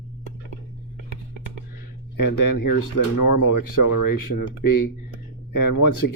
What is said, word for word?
And then here's the normal acceleration of b. And once again,